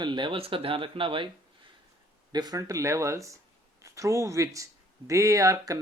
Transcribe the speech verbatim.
levels का ध्यान रखना भाई, different levels through which they are